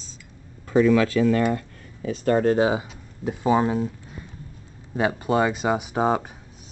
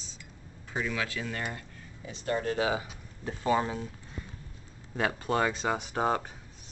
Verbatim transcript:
pretty much in there. It started uh, deforming that plug, so I stopped.